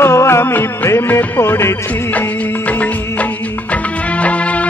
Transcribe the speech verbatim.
আমি প্রেমে পড়েছি।